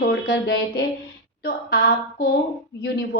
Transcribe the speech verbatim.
छोड़कर गए थे, तो आपको यूनिवर्स